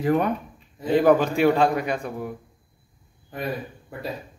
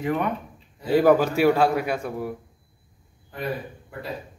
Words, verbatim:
क्यों? अरे बा भर्ती उठा के रखा सब। अरे बटे